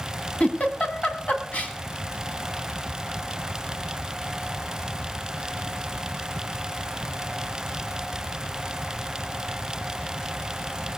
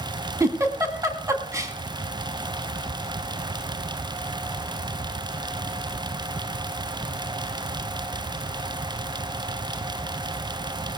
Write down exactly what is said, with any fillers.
(no speech)